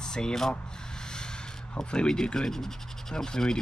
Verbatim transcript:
save. I'll, hopefully we do good. Hopefully we do